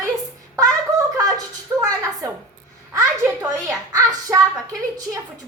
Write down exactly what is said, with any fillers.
para colocar de titular na ação. A diretoria achava que ele tinha futebol